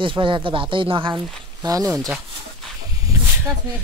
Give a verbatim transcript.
त्यस पछाडि त भातै नखानु नि हुन्छ।